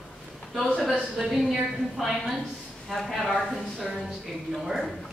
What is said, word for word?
Those of us living near confinements have had our concerns ignored